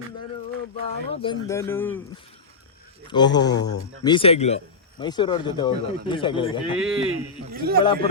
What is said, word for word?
ಬಂದನು ಓಹೋ ಮೀಸೆಗ್ಲು ಮೈಸೂರವ್ರ ಜೊತೆ ಹೋಗ್ಲು ಮೀಸೆಗ್ಲಿಗೆ ಚಿಕ್ಕಬಳ್ಳಾಪುರ